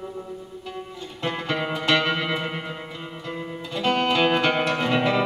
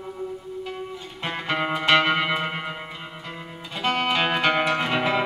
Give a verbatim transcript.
(no speech)